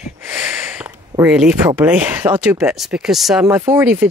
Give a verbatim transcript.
Really, probably. I'll do bits because um, I've already